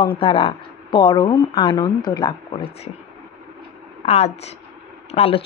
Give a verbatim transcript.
এবং তারা পরম আনন্দ লাভ করেছে। আজ আলোচনা